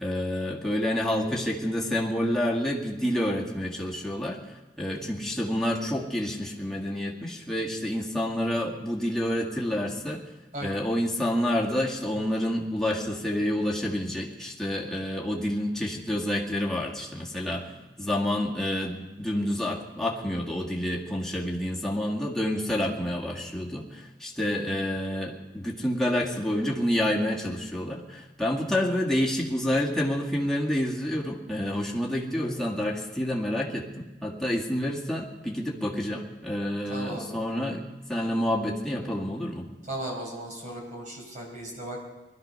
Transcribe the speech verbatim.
Ee, böyle hani halka şeklinde sembollerle bir dil öğretmeye çalışıyorlar. Ee, çünkü işte bunlar çok gelişmiş bir medeniyetmiş ve işte insanlara bu dili öğretirlerse e, o insanlar da işte onların ulaştığı seviyeye ulaşabilecek. İşte e, o dilin çeşitli özellikleri vardı. İşte mesela zaman e, dümdüz ak akmıyordu o dili konuşabildiğin zaman da döngüsel akmaya başlıyordu. İşte e, bütün galaksi boyunca bunu yaymaya çalışıyorlar. Ben bu tarz böyle değişik uzaylı temalı filmlerini de izliyorum. Ee, hoşuma da gidiyor. O yüzden Dark City'yi de merak ettim. Hatta izin verirsen bir gidip bakacağım. Ee, tamam. Sonra seninle muhabbetini yapalım, olur mu? Tamam, o zaman sonra konuşuruz. Sen de izle bak.